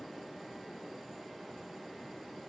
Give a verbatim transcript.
(no speech)